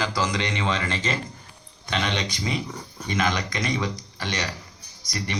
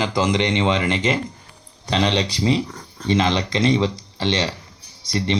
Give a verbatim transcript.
ತೊಂದರೆ ನಿವಾರಣೆಗೆ ಧನಲಕ್ಷ್ಮಿ ಈ ನಾಲ್ಕನೇ ಇವತ್ತು ಅಲ್ಲೇ ಸಿದ್ಧಿ